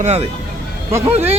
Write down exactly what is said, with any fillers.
പറഞ്ഞാൽ മതി.